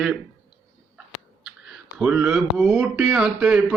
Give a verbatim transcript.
ਫੁੱਲ ਬੂਟਿਆਂ ਤੇ